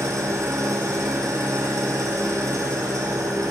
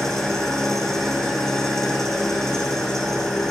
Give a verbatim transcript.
(no speech)